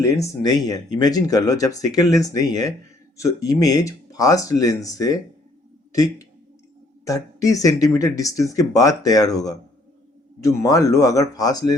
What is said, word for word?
Lens नहीं है, imagine कर लो जब सेकेंड लेंस नहीं है सो इमेज फर्स्ट लेंस से ठीक थर्टी सेंटीमीटर डिस्टेंस के बाद तैयार होगा। जो मान लो अगर फर्स्ट लेंस